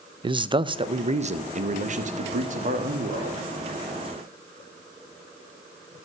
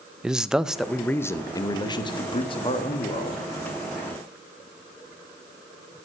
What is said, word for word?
It is thus that we reason in relation to the fruits of our own world.